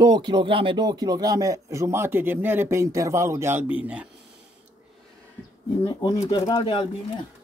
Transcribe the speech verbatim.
două kilograme, două kilograme jumate de miere pe intervalul de albine. Un interval de albine